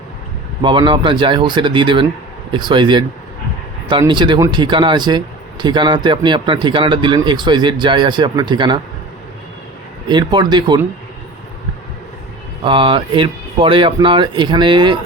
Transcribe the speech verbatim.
বাবার নাম আপনার যাই হোক সেটা দিয়ে দেবেন, এক্স ওয়াই জেড। তার নিচে দেখুন ঠিকানা আছে, ঠিকানাতে আপনি আপনার ঠিকানাটা দিলেন, এক্স ওয়াই জেড যাই আছে আপনার ঠিকানা। এরপর দেখুন এরপরে আপনার এখানে